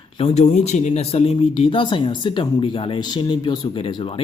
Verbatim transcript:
လုံခြုံရေးအခြေအနေနဲ့ဆက်လင်းပြီးဒေသဆိုင်ရာစစ်တပ်မှုတွေကလည်းရှင်းလင်းပြောဆိုခဲ့တယ်ဆိုပါတယ်